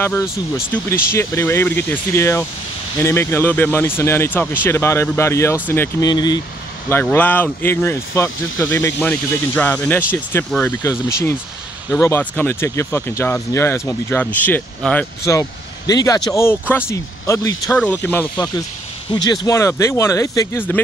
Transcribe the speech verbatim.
drivers who were stupid as shit, but they were able to get their C D L and they're making a little bit of money, so now they talking shit about everybody else in their community, like loud and ignorant as fuck, just because they make money because they can drive. And that shit's temporary because the machines, the robots coming to take your fucking jobs and your ass won't be driving shit. All right, so then you got your old crusty, ugly, turtle looking motherfuckers who just wanna, they wanna, they think this is the